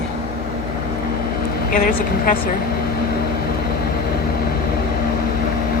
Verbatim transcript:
Yeah, there's a compressor.